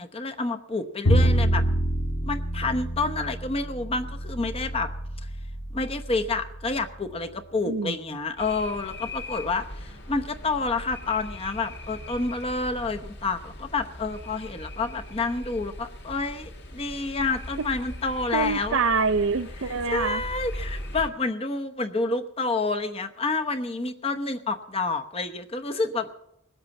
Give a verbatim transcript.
ก็เลยเอามาปลูกไปเรื่อยเลยแบบมันพันต้นอะไรก็ไม่รู้บางก็คือไม่ได้แบบไม่ได้ฟิกอ่ะก็อยากปลูกอะไรก็ปลูกอะไรอืมเงี้ยเออแล้วก็ปรากฏว่ามันก็โตแล้วค่ะตอนเนี้ยแบบเออต้นเบ้อเร่อเลยคุณตากแล้วก็แบบเออพอเห็นแล้วก็แบบนั่งดูแล้วก็เอ้ยดีอ่ะต้นไม้มันโตแล้ชื่นวใจใช่ไหมใช่คะแบบเหมือนดูเหมือนดูลูกโตอะไรเงี้ยอ่าวันนี้มีต้นหนึ่งออกดอกอะไรเงี้ยก็รู้สึกแบบ